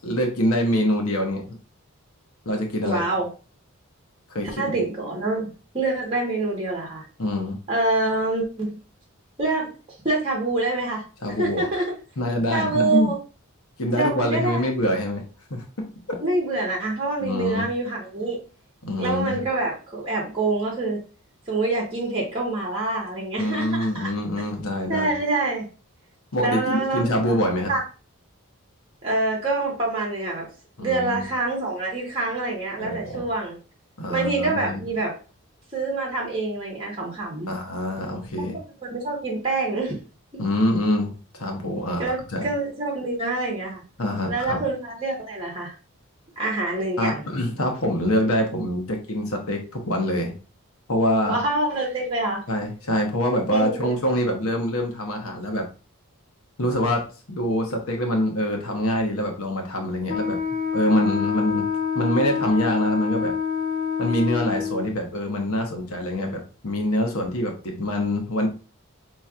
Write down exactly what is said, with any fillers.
เลือกกินได้เมนูเดียวนี่เราจะกินอะไรว้าวเคยคิดถ้าไหมติดก่อนต้องเลือกได้เมนูเดียวเหรอคะอืมเอ่อเลือกเลือกชาบูได้ไหมคะชาบูน่าจะได้ชาบูนะกินได้ชาทุกบูวันเลยก็ได้ไม่เบื่อใช่ไหมไม่เบื่อนะคะเพราะว่ามีอืเนื้อมมีผักนี้อืแล้วมมันก็แบบแอบโกงก็คือ สมมติอยากกินเผ็ดก็มาล่าอะไรเงี้ยอืมอืมอืมได้ได้ใช่ใช่ปกแล้ติวกินกินชาบูบ่อยไหมครับ เอ่อก็ประมาณหนึงค่ะแบบอืเดือนละครั้งสองอาทิตย์ครั้งอะไรเงี้ย แล้อ๋วแต่ช่วงอ่บางทีก็แบบามีแบบซื้อมาทำเองอะไรเงี้ยขำอ่าโอเคๆเพราะเป็นคนไม่ชอบกินแป้ง อืมอืมชาบูอ่าก็เข้าใจก็ชอบเนื้ออะไรเงี้ยค่ะอ่าแล้วคแล้วรับคุณมาเลือกอะไรล่ะคะอาหารหนึ่งถ้าอย่างถ้าผมเลือกได้ผมจะกินสเต็กทุกวันเลย เพราะว่าว้าวเลยเต็มเลยค่ะใช่ใช่เพราะว่าแบบว่าช่วงช่วงนี้แบบเริ่มเริ่มทำอาหารแล้วแบบ รู้สึกว่าดูสเต็กแล้วมันเออทำง่ายดีแล้วแบบลองมาทำอะไรเงี้ยแล้วแบบเออมันมันมันไม่ได้ทำยากนะแล้วมันก็แบบ มันมีเนื้อหลายส่วนที่แบบเออมันน่าสนใจอะไรเงี้ยแบบมีเนื้อส่วนที่แบบติดมันวัน